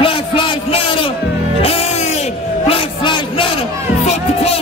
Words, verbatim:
Black Lives Matter. Hey, Black Lives Matter. Fuck the